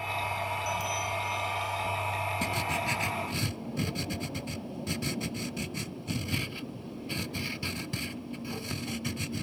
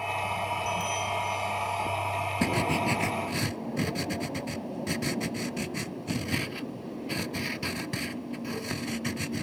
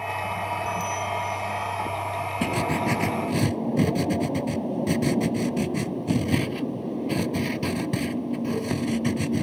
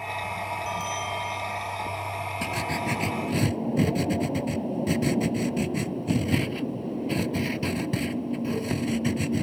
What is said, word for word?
(no speech)